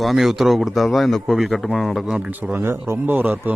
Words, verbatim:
சுவாமியை உத்தரவு கொடுத்தாதான் இந்த கோவில் கட்டுமானம் நடக்கும் அப்படின்னு சொல்றாங்க. ரொம்ப ஒரு அற்புதம்.